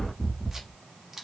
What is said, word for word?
(no speech)